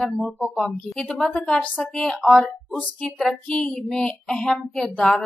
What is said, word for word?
मुल्क को कौम की खिदमत कर सके और उसकी तरक्की में अहम किरदार